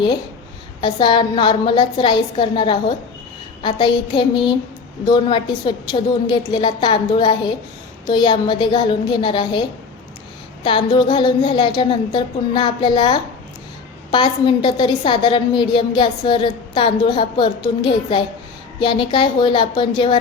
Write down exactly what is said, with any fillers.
असा नॉर्मलच राईस करणार आहोत. आता इथे मी दोन वाटी स्वच्छ धुवून घेतलेला तांदूळ आहे तो यामध्ये घालून घेणार आहे. तांदूळ घालून झाल्याच्या नंतर पुन्हा आपल्याला पाच मिनटं तरी साधारण मीडियम गॅसवर तांदूळ हा परतून घ्यायचा आहे. याने काय होईल, आपण जेव्हा